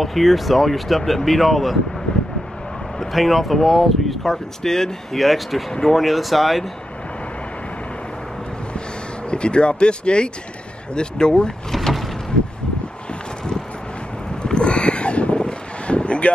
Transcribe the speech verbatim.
here so all your stuff doesn't beat all the the paint off the walls. We use carpet instead. You got extra door on the other side. If you drop this gate or this door,